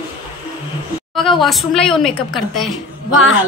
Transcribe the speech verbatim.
बघा वॉशरूमला येऊन मेकअप करताय. वा